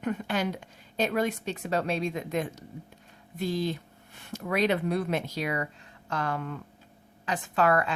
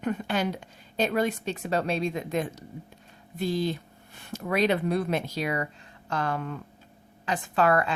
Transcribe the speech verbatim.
And it really speaks about maybe the the, the rate of movement here um, as far